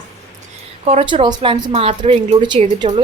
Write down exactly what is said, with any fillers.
കുറച്ച് rose plants മാത്രമേ include ചെയ്തിട്ടുള്ളൂ.